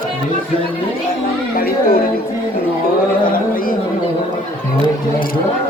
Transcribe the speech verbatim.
Kali itu